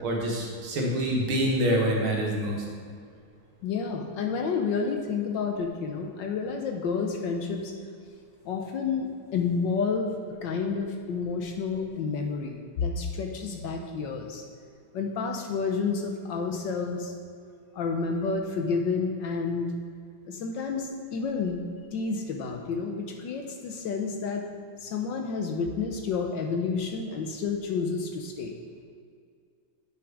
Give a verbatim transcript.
or just simply being there when it matters the most. Yeah, and when I really think about it, you know, I realize that girls' friendships often involve a kind of emotional memory that stretches back years. When past versions of ourselves are remembered, forgiven, and sometimes even teased about, you know, which creates the sense that someone has witnessed your evolution and still chooses to stay.